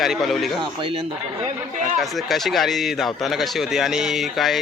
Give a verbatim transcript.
गाडी पळवली का? पहिल्यांदा. कशी गाडी धावताना कशी होती आणि काय